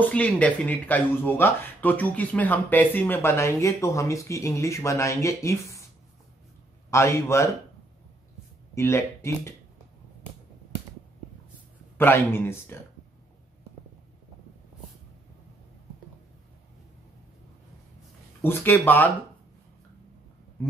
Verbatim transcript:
Mostly indefinite का use होगा। तो चूंकि इसमें हम पैसिव में बनाएंगे तो हम इसकी इंग्लिश बनाएंगे if I were elected prime minister. उसके बाद